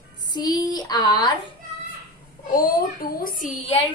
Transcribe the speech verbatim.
C R O two C L